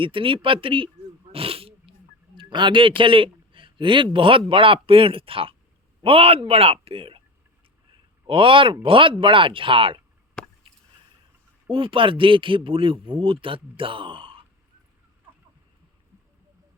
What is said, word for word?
इतनी पतरी। आगे चले तो एक बहुत बड़ा पेड़ था, बहुत बड़ा पेड़ और बहुत बड़ा झाड़। ऊपर देखे बोले वो दद्दा,